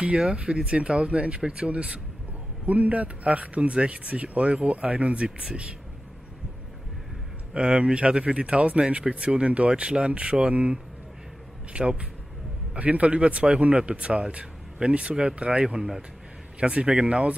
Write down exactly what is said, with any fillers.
hier für die Zehntausender Inspektion ist hundertachtundsechzig Euro einundsiebzig. Ähm, ich hatte für die Tausender Inspektion in Deutschland schon, ich glaube, auf jeden Fall über zweihundert bezahlt. Wenn nicht sogar dreihundert. Ich kann es nicht mehr genau sagen.